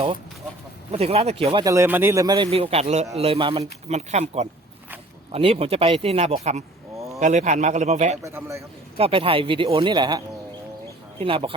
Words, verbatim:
มาถึงร้านตะเขียวว่าจะเลยมานี้เลยไม่ได้มีโอกาสเลยเลยมามันมันข้ามก่อนวันนี้ผมจะไปที่นาบอกคำก็เลยผ่านมาก็เลยมาแวะไปทำอะไรครับก็ไปถ่ายวิดีโอนี่แหละฮะที่นาบอก